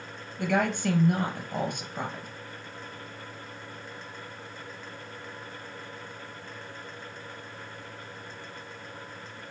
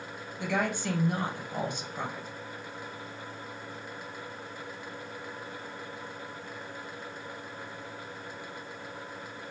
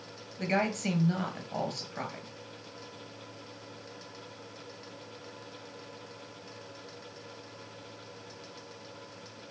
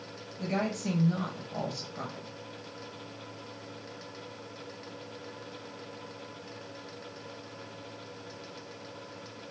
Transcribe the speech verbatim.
The guide seemed not at all surprised.